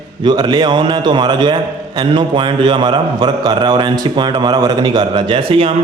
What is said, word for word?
जो अर्ले ऑन है तो हमारा जो है एन ओ पॉइंट जो हमारा वर्क कर रहा है और एन सी पॉइंट हमारा वर्क नहीं कर रहा। जैसे ही हम